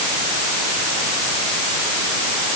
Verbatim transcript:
(no speech)